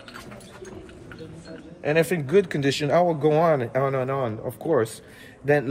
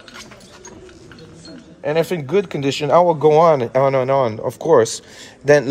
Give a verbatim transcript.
And if in good condition, I will go on, on and on, of course. Then